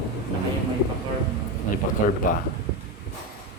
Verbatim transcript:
May pa-curve. May pa-curve pa.